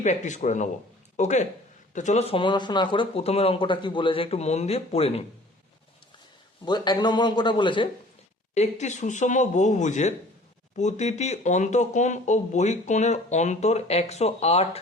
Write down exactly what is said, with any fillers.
Practice করে নেবো। ওকে, তো চলো সময় নষ্ট না করে প্রথমের অঙ্কটা কি বলেছে একটু মন দিয়ে পড়ে নিই। এক নম্বর অঙ্কটা বলেছে একটি সুষম বহুভুজের প্রতিটি অন্তঃকোণ ও বহিঃকোণের অন্তর একশো আট